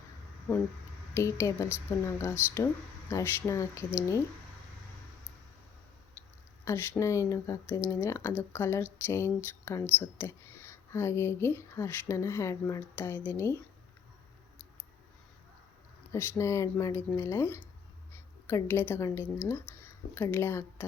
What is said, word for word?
ಒಂದು tea table spoon ಆಗೋಷ್ಟು ಅರಿಶಿನ ಹಾಕಿದ್ದೀನಿ. ಅರಿಶಿನ ಏನಕ್ಕೆ ಹಾಕ್ತಿದ್ದೀನಿ ಅಂದರೆ ಅದು ಕಲರ್ ಚೇಂಜ್ ಕಾಣಿಸುತ್ತೆ, ಹಾಗಾಗಿ ಅರಿಶಿನ ಆ್ಯಡ್ ಮಾಡ್ತಾಯಿದ್ದೀನಿ. ಅರಿಶಿನ ಆ್ಯಡ್ ಮಾಡಿದ ಮೇಲೆ ಕಡಲೆ ತಗೊಂಡಿದ್ನಲ್ಲ, ಕಡಲೆ ಹಾಕ್ತಾ